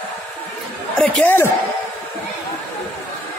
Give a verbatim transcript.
अरे खेल